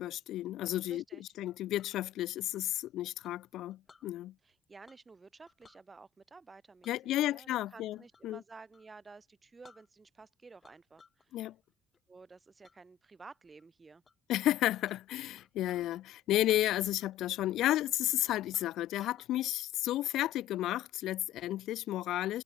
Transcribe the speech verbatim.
überstehen. Also, die ich Richtig. denke, die wirtschaftlich ist es nicht tragbar, ne? Ja, nicht nur wirtschaftlich, aber auch Ja, ja, mitarbeitermäßig, ja, ne? Du klar, kannst ja, nicht immer mhm. sagen: „Ja, da ist die Tür, wenn's dir nicht passt, geh doch einfach.“ Ja. So, das ist ja kein Privatleben hier. Ja, ja. Ne, ne, also, ich habe da schon ja, es ist halt die Sache. Der hat mich so fertiggemacht letztendlich moralisch